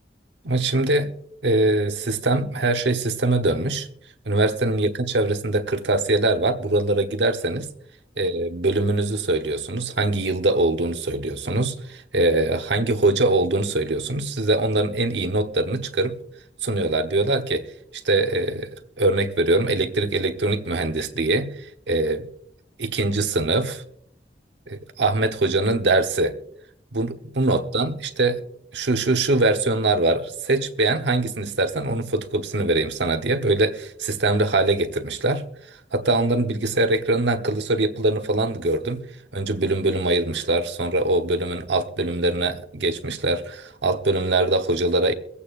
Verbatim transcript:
Ama şimdi e, sistem, her şey sisteme dönmüş. Üniversitenin yakın çevresinde kırtasiyeler var. Buralara giderseniz e, bölümünüzü söylüyorsunuz. Hangi yılda olduğunu söylüyorsunuz. E, hangi hoca olduğunu söylüyorsunuz. Size onların en iyi notlarını çıkarıp sunuyorlar. Diyorlar ki işte e, örnek veriyorum, elektrik elektronik mühendisliği e, ikinci sınıf e, Ahmet Hoca'nın dersi. Bu, bu nottan işte şu şu şu versiyonlar var. Seç, beğen, hangisini istersen onun fotokopisini vereyim sana diye böyle sistemli hale getirmişler. Hatta onların bilgisayar ekranından klasör yapılarını falan da gördüm. Önce bölüm bölüm ayırmışlar. Sonra o bölümün alt bölümlerine geçmişler. Alt bölümlerde hocalara